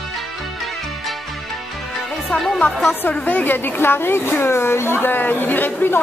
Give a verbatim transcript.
Récemment, Martin Solveig a déclaré qu'il il irait plus dans